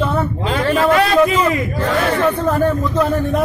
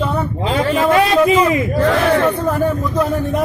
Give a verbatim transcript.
తెలంగాణ అనే ముద్దు అనే నినాదం